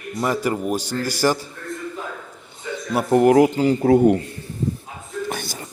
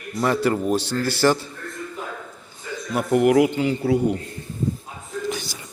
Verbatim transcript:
метр вісімдесят на поворотному кругу.